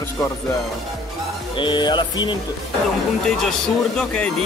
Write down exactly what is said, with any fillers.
Score zero. E alla fine un punteggio assurdo che è di